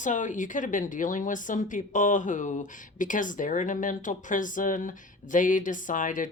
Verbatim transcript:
So you could have been dealing with some people who, because they're in a mental prison, they decided